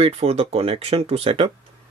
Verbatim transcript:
Wait for the connection to set up.